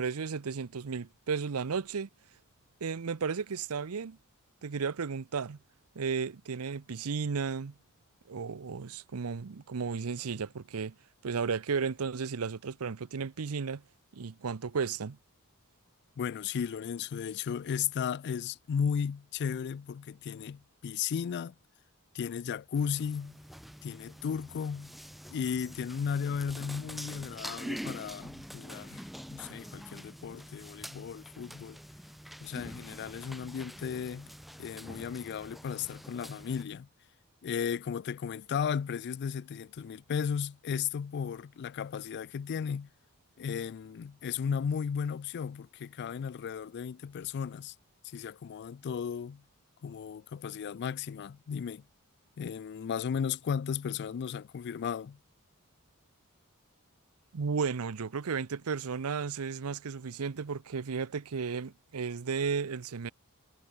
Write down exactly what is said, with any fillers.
precio de setecientos mil pesos la noche. Eh, me parece que está bien. Te quería preguntar, eh, ¿tiene piscina o, o es como, como muy sencilla? Porque pues habría que ver entonces si las otras, por ejemplo, tienen piscina y cuánto cuestan. Bueno, sí, Lorenzo, de hecho, esta es muy chévere porque tiene piscina, tiene jacuzzi, tiene turco y tiene un área verde muy agradable para jugar, no sé, cualquier deporte, voleibol, fútbol. O sea, en general es un ambiente eh, muy amigable para estar con la familia. Eh, como te comentaba, el precio es de setecientos mil pesos. Esto por la capacidad que tiene. Em, es una muy buena opción porque caben alrededor de veinte personas. Si se acomodan todo como capacidad máxima, dime, em, más o menos cuántas personas nos han confirmado. Bueno, yo creo que veinte personas es más que suficiente porque fíjate que es de el semestre.